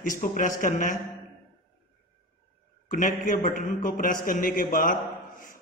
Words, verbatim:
इसको प्रेस करना है। कनेक्ट के बटन को प्रेस करने के बाद